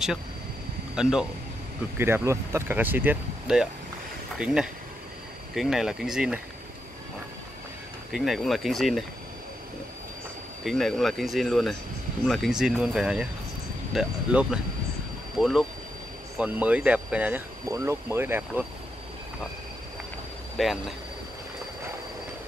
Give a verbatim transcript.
chiếc Ấn Độ cực kỳ đẹp luôn, tất cả các chi tiết đây ạ. Kính này, kính này là kính zin này, kính này cũng là kính zin này, kính này cũng là kính zin luôn này, cũng là kính zin luôn cả nhà nhé. Đây, lốp này, bốn lốp còn mới đẹp cả nhà nhé, bốn lốp mới đẹp luôn. Đó. Đèn này,